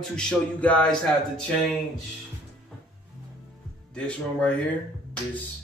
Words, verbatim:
To show you guys how to change this room right here, this